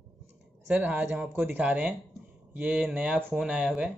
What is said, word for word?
sir आज हम आपको दिखा रहे हैं ये नया फ़ोन आया हुआ है